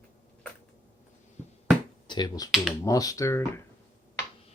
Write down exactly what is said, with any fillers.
Tablespoon of mustard.